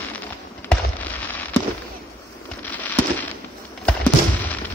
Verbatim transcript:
(no speech)